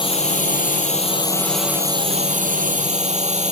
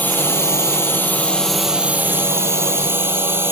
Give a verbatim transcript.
(no speech)